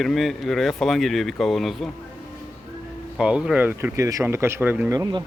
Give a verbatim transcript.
yirmi liraya falan geliyor bir kavanozu. Pahalıdır herhalde. Türkiye'de şu anda kaç para bilmiyorum da.